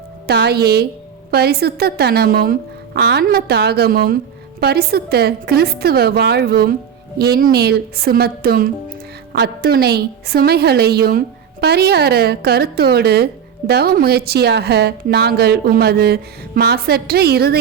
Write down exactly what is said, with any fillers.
தாயே, பரிசுத்தத்தனமும் ஆன்ம தாகமும் பரிசுத்த கிறிஸ்துவ வாழ்வும் என்மேல் சுமத்தும். அத்துணை சுமைகளையும் பரிகார கருத்தோடு தவ முயற்சியாக நாங்கள் உமது மாசற்ற இருதய